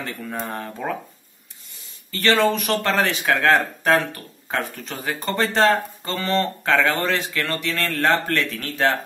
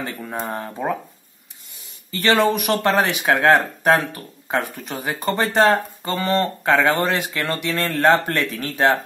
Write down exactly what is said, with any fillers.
que una bola. Y yo lo uso para descargar tanto cartuchos de escopeta como cargadores que no tienen la pletinita